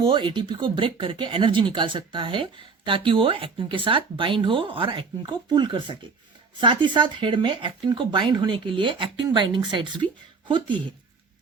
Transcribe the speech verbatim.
वो एटीपी को ब्रेक करके एनर्जी निकाल सकता है ताकि वो एक्टिन के साथ बाइंड हो और एक्टिन को पुल कर सके। साथ ही साथ हेड में एक्टिन को बाइंड होने के लिए एक्टिन बाइंडिंग साइट्स भी होती है।